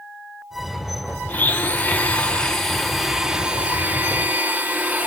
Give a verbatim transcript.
(no speech)